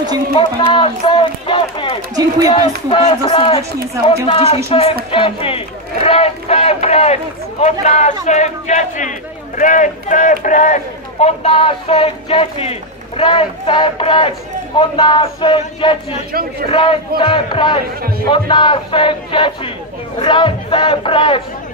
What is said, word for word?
Dziękuję Pani Minister. Dziękuję Państwu bardzo serdecznie za udział w dzisiejszym spotkaniu. Ręce precz od naszych dzieci! Ręce precz od naszych dzieci! Ręce precz od naszych dzieci! Ręce precz od naszych dzieci! Ręce precz!